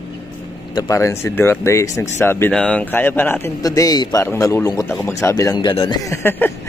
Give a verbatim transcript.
Ito pa rin si Dorothy nagsabi ng kaya pa natin today. Parang nalulungkot ako magsabi ng gano'n.